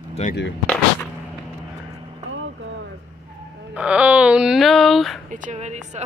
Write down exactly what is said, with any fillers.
Thank you. Oh god. Oh no. It's already so.